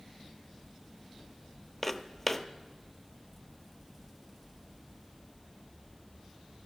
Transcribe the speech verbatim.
(no speech)